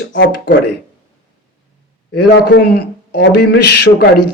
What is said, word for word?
Of করে। এরকম অবিমৃষ্যকারী